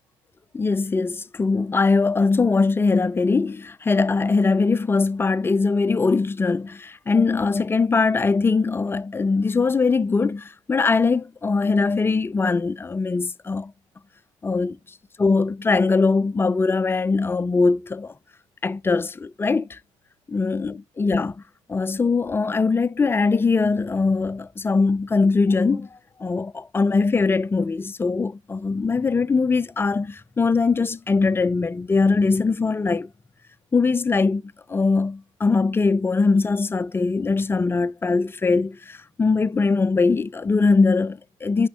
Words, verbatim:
Yes, yes, true. I also watched Hera Fairy. Hera, uh, Hera Fairy first part is a very original, and uh, second part I think uh, this was very good. But I like uh, Hera Fairy one uh, means uh, uh, so Triangle of Baburao and uh, both uh, actors, right? Mm, yeah. Uh, so uh, I would like to add here uh, some conclusion uh, on my favorite movies. So uh, my favorite movies are more than just entertainment. They are a lesson for life. Movies like uh, हम आपके है कौन, हम साथ साथ है, That Samrat, Path Fail, Mumbai Pune Mumbai, Durandar. These